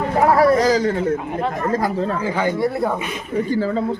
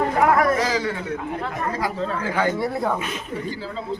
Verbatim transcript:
কি নাম